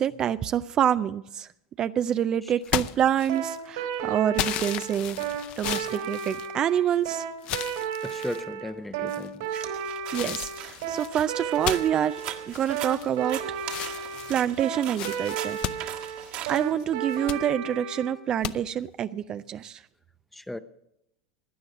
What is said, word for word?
the types of farmings that is related to plants, or we can say domesticated animals. Uh, Sure, sure, definitely fine. Yes. So first of all, we are gonna talk about plantation agriculture. I want to give you the introduction of plantation agriculture. Sure.